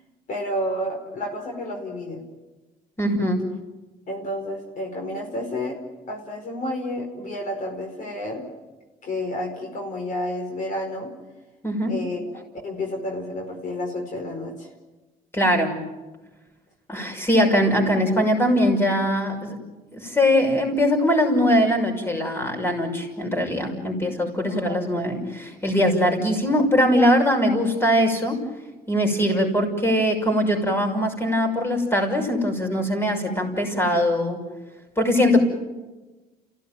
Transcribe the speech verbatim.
pero la cosa que los divide. Ujú. Entonces, eh, caminé hasta ese, hasta ese muelle, vi el atardecer, que aquí como ya es verano, Ujú. eh, empieza a atardecer a partir de las ocho de la noche. Claro. Ay, sí, acá, en- acá en España también ya se empieza como a las nueve de la noche, la, la noche, en realidad. Empieza a oscurecer a las nueve. El día es larguísimo, pero a mí la verdad me gusta eso y me sirve porque como yo trabajo más que nada por las tardes, entonces no se me hace tan pesado, porque siento